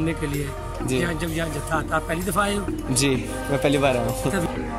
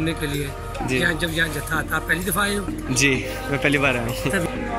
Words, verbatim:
के लिए जी। जब यहाँ जत्था आता, पहली दफा आए हो? जी, मैं पहली बार आया हूँ।